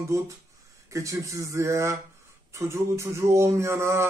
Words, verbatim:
tut, geçimsizliğe, çocuğu çocuğu olmayana,